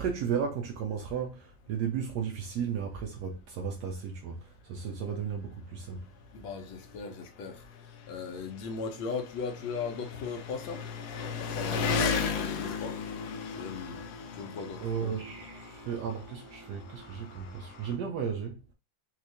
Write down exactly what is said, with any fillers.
Après, tu verras quand tu commenceras, les débuts seront difficiles, mais après, ça va, ça va se tasser, tu vois. Ça, ça va devenir beaucoup plus simple. Bah, j'espère, j'espère. Euh, dis-moi, tu as, tu as, tu as d'autres passions? Tu me vois d'autres? Euh, je fais... Ah, qu'est-ce que je fais? Qu'est-ce que j'ai comme passion? J'aime bien voyager.